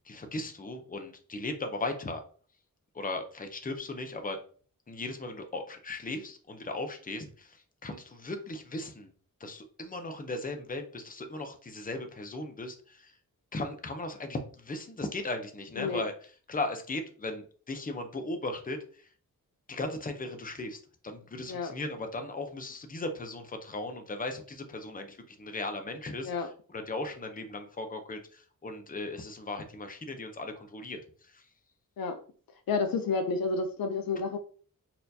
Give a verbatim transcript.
die vergisst du und die lebt aber weiter. Oder vielleicht stirbst du nicht, aber jedes Mal, wenn du auf, schläfst und wieder aufstehst, kannst du wirklich wissen, dass du immer noch in derselben Welt bist, dass du immer noch dieselbe Person bist. Kann, kann man das eigentlich wissen? Das geht eigentlich nicht, ne? Nee. Weil klar, es geht, wenn dich jemand beobachtet, die ganze Zeit, während du schläfst. Dann würde es Ja. funktionieren, aber dann auch müsstest du dieser Person vertrauen und wer weiß, ob diese Person eigentlich wirklich ein realer Mensch ist Ja. oder dir auch schon dein Leben lang vorgaukelt und äh, es ist in Wahrheit die Maschine, die uns alle kontrolliert. Ja. Ja, das wissen wir halt nicht. Also das ist, glaube ich, auch so eine Sache,